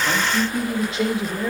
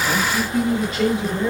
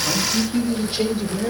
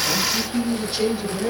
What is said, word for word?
I'm thinking of a change of